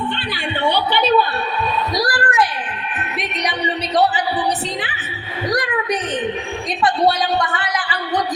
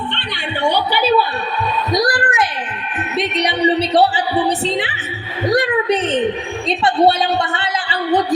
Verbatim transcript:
kanan o kaliwa. Letter A, biglang lumiko at bumisina. Letter B, ipagwalang bahala ang wood